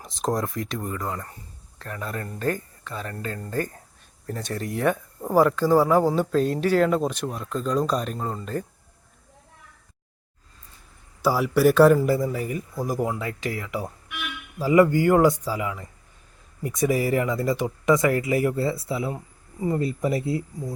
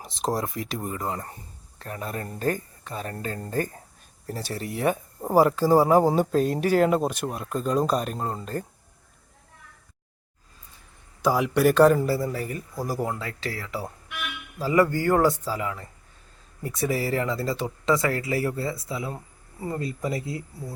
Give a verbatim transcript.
Square feet വീടുമാണ്. കിണറുണ്ട്, current ഉണ്ട്, പിന്നെ ചെറിയ വർക്ക് എന്ന് പറഞ്ഞാൽ ഒന്ന് പെയിൻറ്റ് ചെയ്യേണ്ട കുറച്ച് വർക്കുകളും കാര്യങ്ങളും ഉണ്ട്. താല്പര്യക്കാരുണ്ടെന്നുണ്ടെങ്കിൽ ഒന്ന് കോണ്ടാക്റ്റ് ചെയ്യുക കേട്ടോ. നല്ല വ്യൂ ഉള്ള സ്ഥലമാണ്, മിക്സ്ഡ് ഏരിയ ആണ്. അതിൻ്റെ തൊട്ട സൈഡിലേക്കൊക്കെ സ്ഥലം വിൽപ്പനയ്ക്ക്